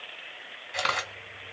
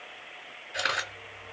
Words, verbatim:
(no speech)